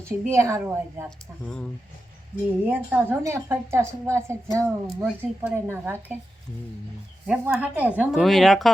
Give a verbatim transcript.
બે હારો જ રાખતા. એ તો જો ને ફરતા સુવા છે, મરજી પડે ના રાખે. હે પણ હાટે જમા